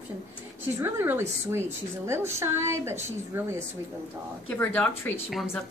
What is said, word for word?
She's really, really sweet. She's a little shy, but she's really a sweet little dog. Give her a dog treat. She warms up